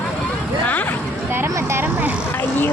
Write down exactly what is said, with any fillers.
திறமை திறமை ஐயோ